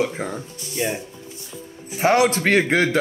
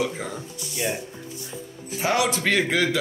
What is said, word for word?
Book, huh? Yeah. How to be a good